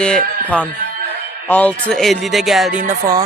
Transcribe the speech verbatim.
Pan altı ellide geldiğinde falan